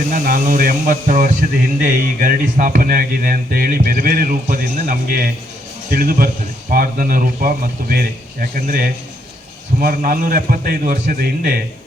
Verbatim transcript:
ನಾನ್ನೂರ ಎಂಬತ್ತರ ವರ್ಷದ ಹಿಂದೆ ಈ ಗರಡಿ ಸ್ಥಾಪನೆ ಆಗಿದೆ ಅಂತ ಹೇಳಿ ಬೇರೆ ಬೇರೆ ರೂಪದಿಂದ ನಮಗೆ ತಿಳಿದು ಬರ್ತದೆ, ಪಾರ್ಧನ ರೂಪ ಮತ್ತು ಬೇರೆ. ಯಾಕಂದರೆ ಸುಮಾರು ನಾನ್ನೂರ ಎಪ್ಪತ್ತೈದು ವರ್ಷದ ಹಿಂದೆ